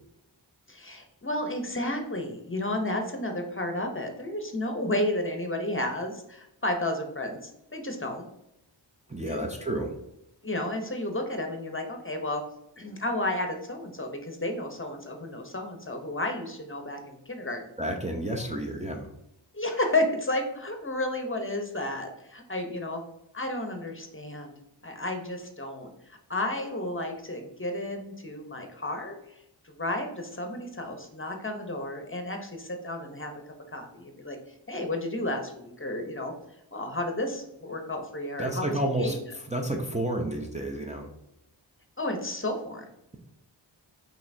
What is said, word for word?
Well, exactly, you know, and that's another part of it. There's no way that anybody has five thousand friends. They just don't. Yeah, that's true. You know, and so you look at them and you're like, "Okay, well, oh, well, I added so and so because they know so and so who knows so and so who I used to know back in kindergarten." Back in yesteryear, yeah. Yeah, it's like, really, what is that? I you know, I don't understand. I I just don't. I like to get into my car, drive to somebody's house, knock on the door, and actually sit down and have a cup of coffee and be like, "Hey, what'd you do last week?" Or, you know, "Well, how did this work out for you?" Or, That's, "How like, was almost vacation?" f that's, like, foreign these days, you know? Oh, it's so foreign.